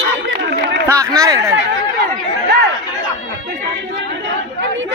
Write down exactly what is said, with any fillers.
থাক না রে